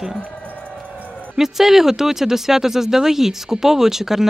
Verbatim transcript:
Місцеві готуються до свята заздалегідь, скуповуючи карнавальні